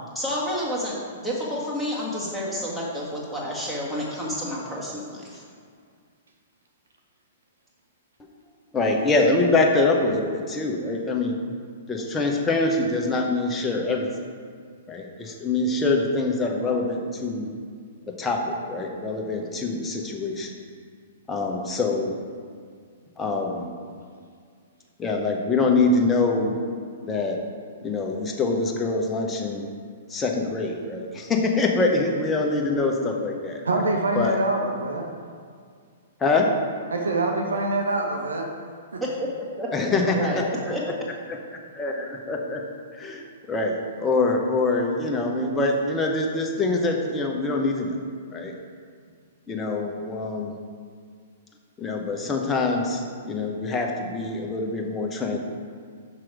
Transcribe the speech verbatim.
So it really wasn't difficult for me. I'm just very selective with what I share when it comes to my personal life. Right. Yeah, let me back that up a little bit too, right? I mean, this transparency does not mean share everything, right? It's, it means share the things that are relevant to the topic, right? Relevant to the situation. Um, so, um, yeah, like we don't need to know that, you know, you stole this girl's lunch in second grade, right? Right? We don't need to know stuff like that. How did you find but, that out? Huh? I said, how did you find that out? Right, or or you know, I mean, but you know, there's, there's things that you know we don't need to know, right? You know, um, you know, but sometimes you know you have to be a little bit more tranquil,